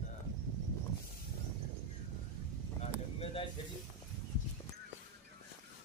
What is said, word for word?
જન્મેદાય છે